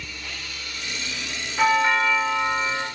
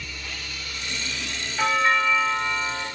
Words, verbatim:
(no speech)